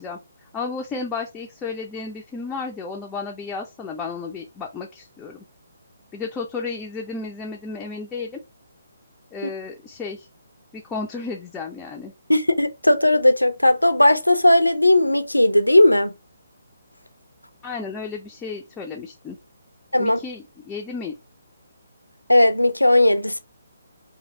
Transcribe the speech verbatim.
Güzel. Ama bu senin başta ilk söylediğin bir film vardı ya, onu bana bir yazsana. Ben onu bir bakmak istiyorum. Bir de Totoro'yu izledim mi izlemedim mi emin değilim. Ee, şey bir kontrol edeceğim yani. Totoro da çok tatlı. O başta söylediğim Mickey'di değil mi? Aynen öyle bir şey söylemiştin. Tamam. Mickey yedi mi? Evet, Mickey on yedi.